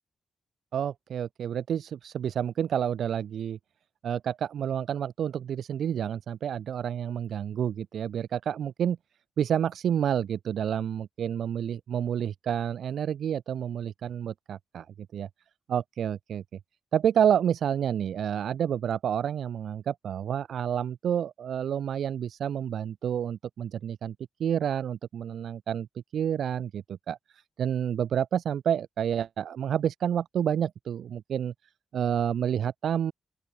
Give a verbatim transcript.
Oke oke, berarti seb sebisa mungkin kalau udah lagi, eee, Kakak meluangkan waktu untuk diri sendiri jangan sampai ada orang yang mengganggu gitu ya, biar Kakak mungkin bisa maksimal gitu dalam mungkin memilih memulihkan energi atau memulihkan mood Kakak gitu ya. Oke oke oke. Tapi kalau misalnya nih, eee, ada beberapa orang yang menganggap bahwa alam tuh, eee, lumayan bisa membantu untuk menjernihkan pikiran, untuk menenangkan pikiran gitu, Kak. Dan beberapa sampai kayak menghabiskan waktu banyak gitu, mungkin, eee, melihat taman